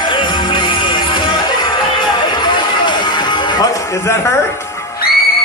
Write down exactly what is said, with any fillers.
What? Is that her?